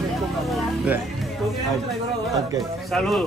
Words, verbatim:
Bien. Okay. Saludos.